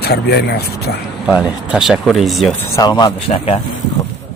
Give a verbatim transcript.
Tarbiyayla tutan. Bəli, təşəkkür edirik. Salomat olun aka.